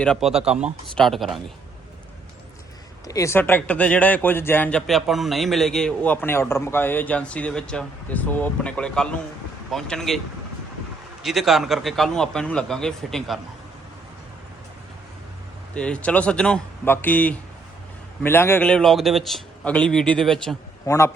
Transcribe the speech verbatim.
ਫਿਰ ਆਪਾਂ ਉਹਦਾ ਕੰਮ ਸਟਾਰਟ ਕਰਾਂਗੇ। ਤੇ ਇਸ ਟਰੈਕਟਰ ਦੇ ਜਿਹੜੇ ਕੁਝ ਜੈਨ ਜੱਪੇ ਆਪਾਂ ਨੂੰ ਨਹੀਂ ਮਿਲੇਗੇ ਉਹ ਆਪਣੇ ਆਰਡਰ ਮੁਕਾਏ ਏਜੰਸੀ ਦੇ ਵਿੱਚ, ਤੇ ਸੋ ਆਪਣੇ ਕੋਲੇ ਕੱਲ੍ਹ ਨੂੰ ਪਹੁੰਚਣਗੇ, ਜਿਹਦੇ ਕਾਰਨ ਕਰਕੇ ਕੱਲ੍ਹ ਨੂੰ ਆਪਾਂ ਇਹਨੂੰ ਲੱਗਾਂਗੇ ਫਿਟਿੰਗ ਕਰਨ। ਤੇ ਚਲੋ ਸੱਜਣੋ, ਬਾਕੀ ਮਿਲਾਂਗੇ ਅਗਲੇ ਵਲੌਗ ਦੇ ਵਿੱਚ, ਅਗਲੀ ਵੀਡੀਓ ਦੇ ਵਿੱਚ। ਹੁਣ